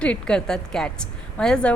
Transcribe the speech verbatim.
Treat करतात cats. माझ्या जवळ